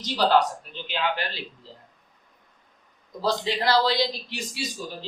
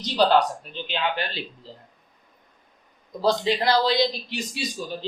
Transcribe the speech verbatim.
जी बता सकते हैं, जो कि यहाँ पे लिख दिया है। तो बस देखना वही है कि किस किस को, तो